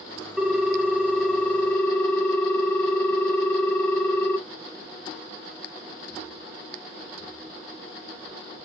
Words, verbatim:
(no speech)